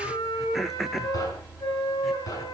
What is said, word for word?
(no speech)